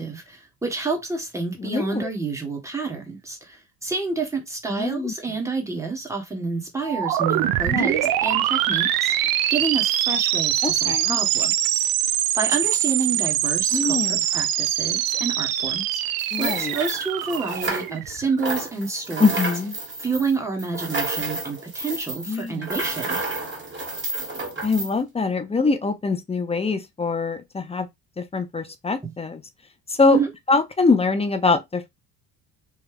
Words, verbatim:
which helps us think beyond really? our usual patterns. Seeing different styles and ideas often inspires new approaches and techniques, giving us fresh ways to okay. solve problems. By understanding diverse mm. cultural practices and art forms, we're right. exposed to a variety of symbols and stories, mm-hmm. fueling our imagination and potential for innovation. I love that. It really opens new ways for to have different perspectives. So, mm-hmm. how can learning about different